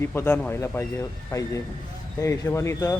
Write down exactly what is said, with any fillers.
प्रधान व्हायला पाहिजे पाहिजे त्या हिशोबाने इथं